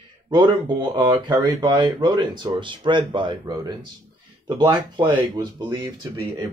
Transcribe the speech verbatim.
rodent born, uh, carried by rodents or spread by rodents. The Black Plague was believed to be a